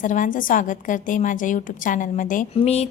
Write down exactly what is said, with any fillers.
सर्वांचं स्वागत करते माझ्या यूट्यूब चॅनलमध्ये। मी